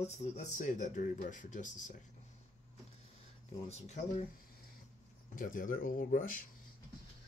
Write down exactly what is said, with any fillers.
Let's let's save that dirty brush for just a second. Go into some color. Got the other oval brush.